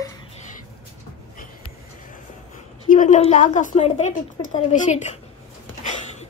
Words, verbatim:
ಇವಾಗ ನಾವು log of ಮಾಡಿದ್ರೆ ಬಿಟ್ಬಿಡ್ತಾರೆ ಬೆಡ್ಶೀಟ್.